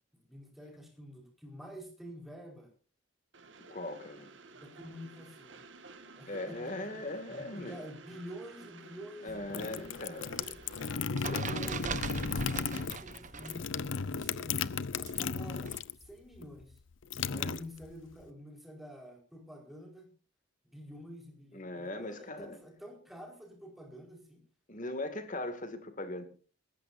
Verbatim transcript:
Ministério que acho que um do que mais tem verba Qual? da comunicação. É, é, Milha- bilhões e bilhões e é, bilhões de cara. cem milhões. O Ministério, Educa... o Ministério da Propaganda, bilhões e bilhões. É, mas, É, é tão, cara, é tão caro fazer propaganda assim. não é que é caro fazer propaganda.